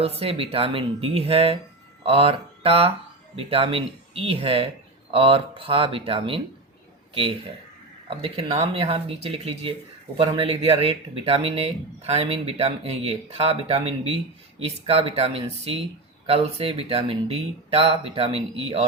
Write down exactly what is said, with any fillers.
से vitamin D है और टा विटामिन ई है और फा विटामिन के है। अब देखिए नाम यहाँ नीचे लिख लीजिए, ऊपर हमने लिख दिया rate vitamin A, thiamine vitamin ये था विटामिन बी, इसका विटामिन सी, कल से विटामिन डी, टा विटामिन ई और